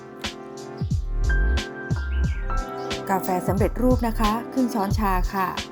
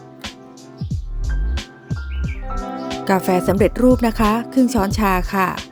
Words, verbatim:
กาแฟสำเร็จรูปนะคะครึ่งช้อนชาค่ะ